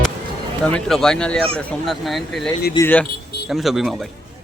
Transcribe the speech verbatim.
તો મિત્રો ફાઇનલી આપણે સોમનાથમાં એન્ટ્રી લઈ લીધી છે. કેમ છો ભીમાભાઈ?